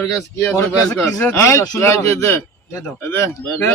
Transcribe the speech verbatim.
কি আছে